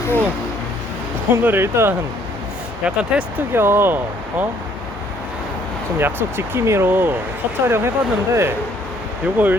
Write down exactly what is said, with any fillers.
어, 오늘 일단 약간 테스트 겸 어? 좀 약속 지키미로 첫 촬영 해봤는데 요거